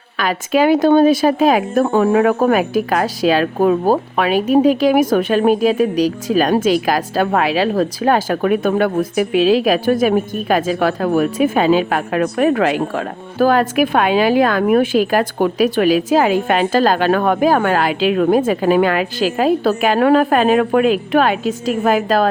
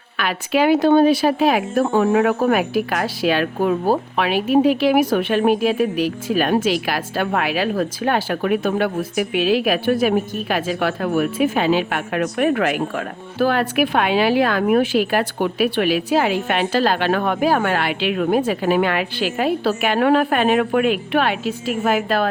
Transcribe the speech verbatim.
আজকে আমি তোমাদের সাথে একদম অন্যরকম একটি কাজ শেয়ার করব। অনেক দিন থেকে আমি সোশ্যাল মিডিয়াতে দেখছিলাম যে এই কাজটা ভাইরাল হচ্ছিল। আশা করি তোমরা বুঝতে পেরেই গেছো যে আমি কি কাজের কথা বলছি, ফ্যানের পাখার উপরে ড্রয়িং করা। তো আজকে ফাইনালি আমিও সেই কাজ করতে চলেছি। আর এই ফ্যানটা লাগানো হবে আমার আর্টের রুমে, যেখানে আমি আর্ট শেখাই। তো কেন না ফ্যানের উপরে একটু আর্টিস্টিক ভাইব দেওয়া